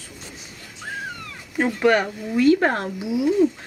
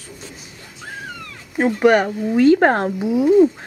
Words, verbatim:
Bah oui, bah bouh.